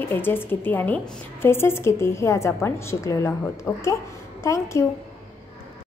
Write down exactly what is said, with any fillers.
Edges किती आणि faces किती हे आज आपण शिकलेलो आहोत. Okay, thank you.